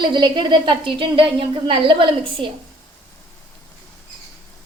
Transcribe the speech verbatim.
ഇതിലേക്ക് എടുത്ത് തട്ടിയിട്ടുണ്ട്. ഇനി നമുക്ക് നല്ലപോലെ മിക്സ് ചെയ്യാം.